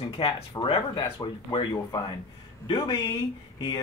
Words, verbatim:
and Cats Forever. That's where, where you'll find Doobie. He is